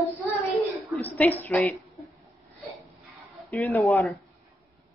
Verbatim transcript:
Stay straight. You're in the water.